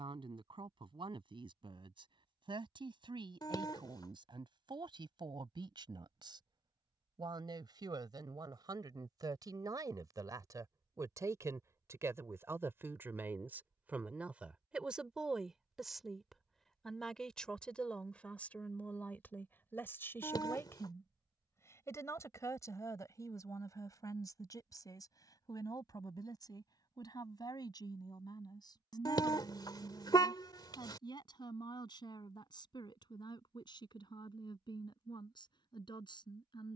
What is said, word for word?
found in the crop of one of these birds thirty-three acorns and forty-four beech nuts, while no fewer than one hundred thirty-nine of the latter were taken, together with other food remains, from another. It was a boy asleep, and Maggie trotted along faster and more lightly, lest she should wake him. It did not occur to her that he was one of her friends the gypsies, who in all probability would have very genial manners. Never had yet her mild share of that spirit without which she could hardly have been at once a Dodson and